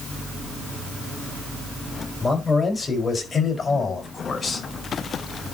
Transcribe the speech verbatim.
Montmorency was in it all, of course.